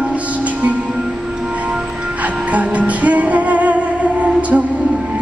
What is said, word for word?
street, I got the candle.